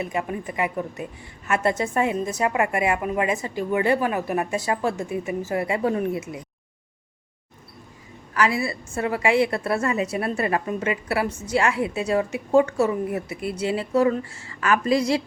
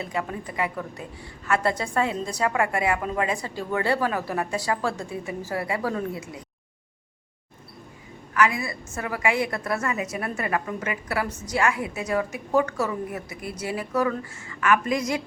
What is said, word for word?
की आपण इथं काय करते, हाताच्या साहाय्याने जशा प्रकारे आपण वड्यासाठी वडे बनवतो ना तशा पद्धतीने तर मी सगळं काय बनवून घेतले। आणि सर्व काही एकत्र झाल्याच्या नंतर आपण ब्रेड क्रम्स जे आहे त्याच्यावरती कोट करून घेतो की जेणेकरून आपली जी